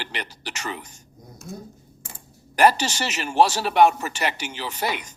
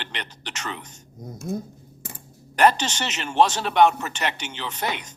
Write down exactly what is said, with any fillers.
admit the truth. Mm-hmm. That decision wasn't about protecting your faith.